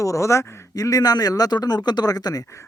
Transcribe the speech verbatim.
ಊರು ಹೌದಾ. ಇಲ್ಲಿ ನಾನು ಎಲ್ಲ ತೋಟ ನೋಡ್ಕೊತ ಬರಕತ್ತಾನೆ.